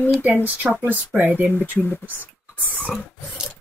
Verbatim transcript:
Amy Dense chocolate spread in between the biscuits.